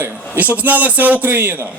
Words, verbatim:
І щоб знала вся Україна.